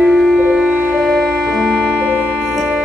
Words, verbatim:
(no speech)